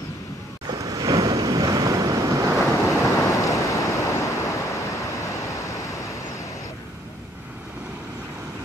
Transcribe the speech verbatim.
(no speech)